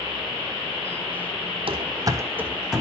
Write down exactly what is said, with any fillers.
(no speech)